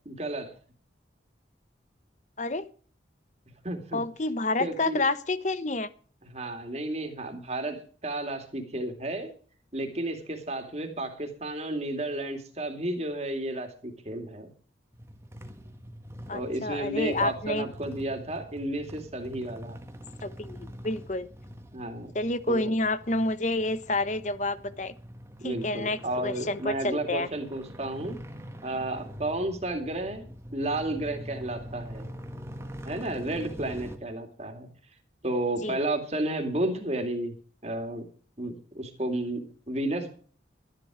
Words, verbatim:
गलत। अरे हॉकी भारत का क्योंकि राष्ट्रीय खेल नहीं है? हाँ, नहीं नहीं, हाँ भारत का राष्ट्रीय खेल है, लेकिन इसके साथ में पाकिस्तान और नीदरलैंड्स का भी जो है ये राष्ट्रीय खेल है। और अच्छा, इसमें हमने अरे एक ऑप्शन आपने आपको दिया था, इनमें से सभी वाला। सभी, बिल्कुल। हाँ। चलिए तो कोई नहीं, आपने मुझे ये सारे जवाब बताए। ठीक है, बिल्कुल, नेक्स्ट और क्वेश्चन मैं पर अगला चलते हैं। क्वेश्चन पूछता हूँ। आ, कौन सा ग्रह लाल ग्रह कहलाता है है ना, रेड प्लैनेट कहलाता है? तो जी। पहला ऑप्शन है बुध, यानी आ, उसको वीनस